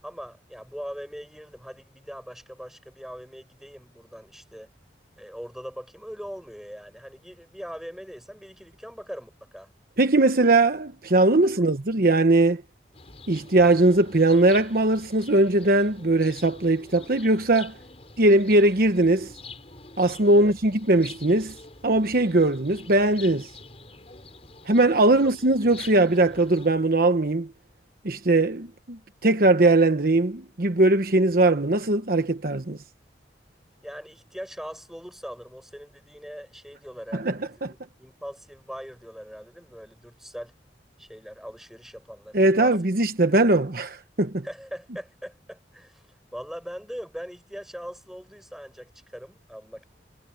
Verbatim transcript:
Ama ya bu A V M'ye girdim, hadi bir daha başka başka bir A V M'ye gideyim buradan işte e, orada da bakayım, öyle olmuyor yani. Hani bir A V M'deysem bir iki dükkan bakarım mutlaka. Peki mesela planlı mısınızdır? Yani ihtiyacınızı planlayarak mı alırsınız önceden, böyle hesaplayıp kitaplayıp, yoksa diyelim bir yere girdiniz, aslında onun için gitmemiştiniz ama bir şey gördünüz, beğendiniz. Hemen alır mısınız, yoksa ya bir dakika dur ben bunu almayayım, işte tekrar değerlendireyim gibi böyle bir şeyiniz var mı? Nasıl hareket tarzınız? Yani ihtiyaç hasıl olursa alırım. O senin dediğine şey diyorlar herhalde. Impulsive buyer diyorlar herhalde, değil mi? Böyle dürtüsel şeyler, alışveriş yapanlar. Evet abi, biz işte, ben o. Vallahi bende yok. Ben ihtiyaç hasıl olduysa ancak çıkarım almak